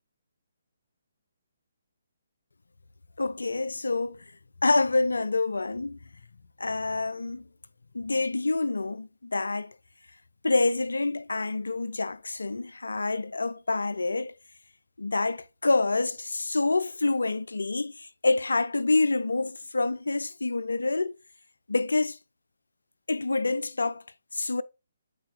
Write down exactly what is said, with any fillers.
Okay, so I have another one. Um, did you know that President Andrew Jackson had a parrot that cursed so fluently it had to be removed from his funeral because it wouldn't stop swearing?